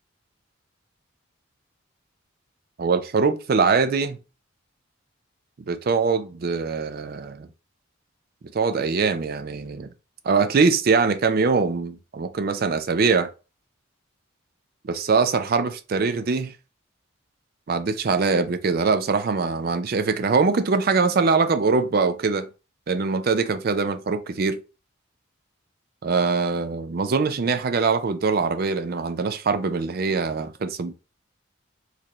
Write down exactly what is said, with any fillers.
هو الحروب في العادي بتقعد آه، بتقعد أيام يعني، أو أتليست يعني كام يوم، أو ممكن مثلا أسابيع. بس أقصر حرب في التاريخ دي ما عدتش عليا قبل كده. لا بصراحة ما, ما عنديش أي فكرة. هو ممكن تكون حاجة مثلا لها علاقة بأوروبا أو كده، لأن المنطقة دي كان فيها دايما حروب كتير. أه ما أظنش إن هي حاجة لها علاقة بالدول العربية، لأن ما عندناش حرب من اللي هي خلصت